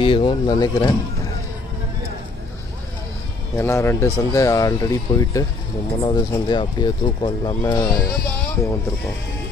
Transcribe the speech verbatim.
நினைக்கிறேன். ஏன்னா ரெண்டு சந்தை ஆல்ரெடி போயிட்டு மூணாவது சந்தை அப்படியே தூக்கம் இல்லாமல் வந்திருக்கோம்.